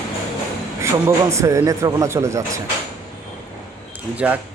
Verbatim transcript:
শম্ভুগঞ্জ হয়ে নেত্রকোনা চলে যাচ্ছে। যাক,